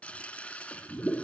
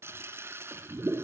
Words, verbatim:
(no speech)